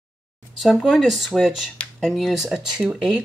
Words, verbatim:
So I'm going to switch and use a two eighths